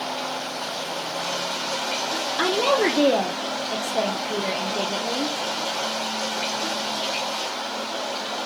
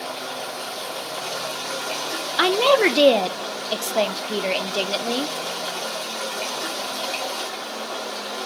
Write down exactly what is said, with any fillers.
I never did, exclaimed Peter indignantly.